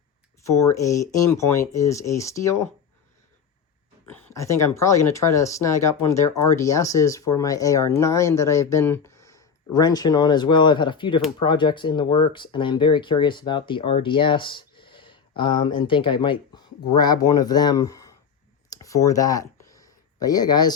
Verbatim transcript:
for a aim point is a steal. I think I'm probably going to try to snag up one of their R D S's for my A R nine that I've been wrenching on as well. I've had a few different projects in the works, and I'm very curious about the R D S, um, and think I might grab one of them for that. But yeah, guys,